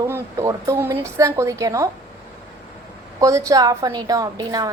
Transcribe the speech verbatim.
ஒரு two minutes தான் கொதிக்கணும். கொதிச்சு ஆஃப் பண்ணிட்டோம் அப்படின்னா